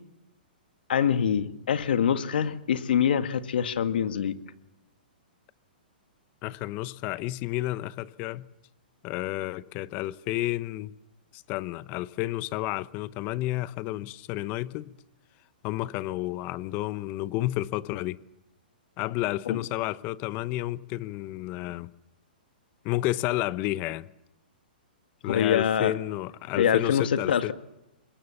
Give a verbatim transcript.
انهي اخر نسخه اي سي ميلان خد فيها الشامبيونز ليج؟ اخر نسخة اي سي ميلان اخد فيها آه كانت ألفين، استنى ألفين وسبعة ألفين وثمانية اخدها مانشستر يونايتد. هما كانوا عندهم نجوم في الفترة دي. قبل ألفين وسبعة ألفين وثمانية ممكن آه ممكن السنة اللي قبليها يعني، اللي هي هي ألفين و هي ألفين وستة ألفين وستة ألفين.